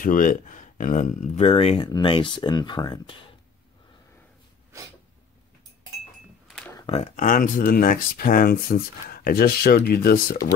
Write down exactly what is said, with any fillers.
to it in a very nice imprint. Alright, on to the next pen. Since I just showed you this